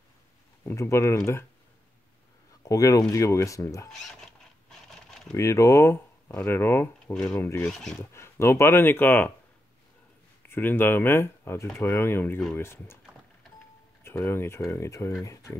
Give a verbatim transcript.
엄청 빠르는데? 고개를 움직여 보겠습니다. 위로 아래로 고개를 움직이겠습니다. 너무 빠르니까 줄인 다음에 아주 조용히 움직여 보겠습니다. 조용히 조용히 조용히.